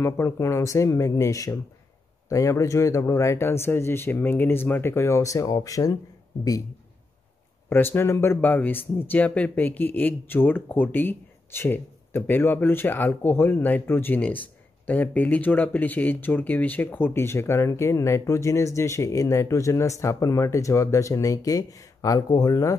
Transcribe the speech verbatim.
એમાં પણ કોણ આવશે? મેગ્નેશિયમ. તો અહીં આપણે જોઈએ તો આપણો રાઈટ આન્સર જે છે મેંગેનીઝ માટે કયો આવશે? Option B. પ્રશ્ન નંબર બાવીસ, નીચે આપેલ પૈકી એક જોડ ખોટી છે. તો પહેલું આપેલું છે આલ્કોહોલ નાઇટ્રોજિનેસ. તો અહીંયા પહેલી જોડ આપેલી છે એ જ જોડ કેવી છે? ખોટી છે, કારણ કે નાઇટ્રોજિનેસ જે છે એ નાઇટ્રોજનના સ્થાપન માટે જવાબદાર છે, નહીં કે આલ્કોહોલના